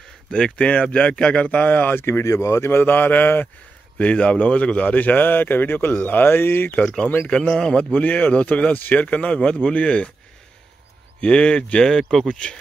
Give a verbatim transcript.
देखते हैं अब जैक क्या करता है। आज की वीडियो बहुत ही मजेदार है। प्लीज आप लोगों से गुजारिश है कि वीडियो को लाइक और कमेंट करना मत भूलिए और दोस्तों के साथ शेयर करना भी मत भूलिए। ये जैक को कुछ